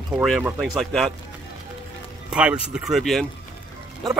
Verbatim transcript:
Emporium or things like that. Pirates of the Caribbean.